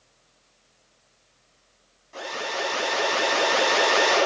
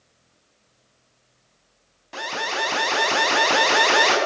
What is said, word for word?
(no speech)